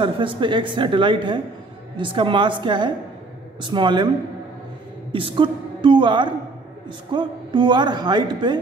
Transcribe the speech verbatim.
Surface पे एक satellite है जिसका मास क्या है, स्मॉल एम। इसको टू आर इसको टू आर हाइट पे